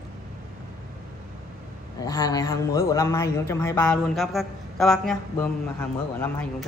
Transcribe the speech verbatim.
Hàng này hàng mới của năm hai nghìn không trăm hai mươi ba luôn các các các bác nhé. Bơm hàng mới của năm hai nghìn không trăm